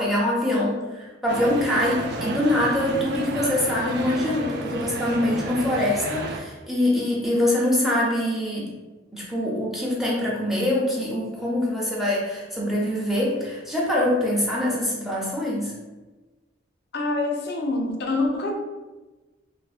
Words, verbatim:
pegar um avião. O avião cai e do nada tudo que você sabe não adianta, porque você está no meio de uma floresta e, e, e você não sabe, tipo, o que tem para comer, o que, o, como que você vai sobreviver. Você já parou para pensar nessas situações? Ah, assim, eu nunca